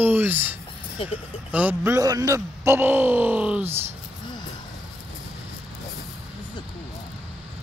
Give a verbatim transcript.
I'll blow in the bubbles.